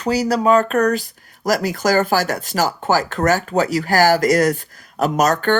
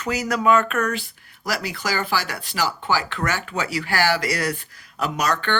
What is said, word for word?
between the markers. Let me clarify, that's not quite correct. What you have is a marker